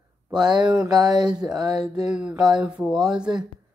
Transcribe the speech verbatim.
But anyway guys, uh, thank you guys for watching.